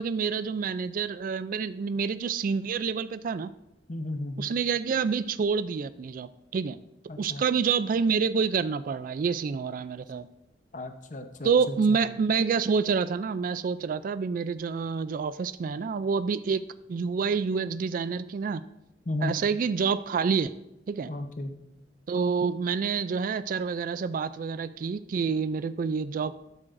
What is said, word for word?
कि मेरा जो मैनेजर मेरे मेरे जो सीनियर लेवल पे था ना, उसने क्या किया, अभी छोड़ दिया अपनी जॉब, ठीक है, तो अच्छा। उसका भी जॉब भाई मेरे को ही करना पड़ रहा है, ये सीन हो रहा है मेरे साथ। अच्छा अच्छा तो अच्छा, मैं अच्छा। मैं क्या सोच रहा था ना, मैं सोच रहा था अभी मेरे जो जो ऑफिस में है ना, वो अभी एक यूआई यूएक्स डिजाइनर की ना ऐसा है कि जॉब खाली है, ठीक है। ओके। तो मैंने जो है एचआर वगैरह से बात वगैरह की कि मेरे को ये जॉब